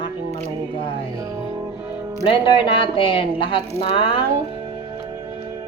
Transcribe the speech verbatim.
Aking malunggay. Blender natin lahat ng